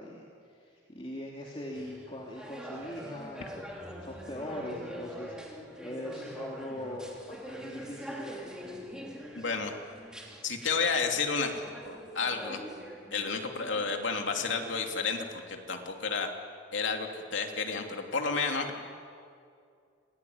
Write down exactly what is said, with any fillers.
y en ese y con, y con su hija son peores, entonces es algo difícil. Bueno, si te voy a decir una, algo, el único, bueno, va a ser algo diferente porque tampoco era, era algo que ustedes querían, pero por lo menos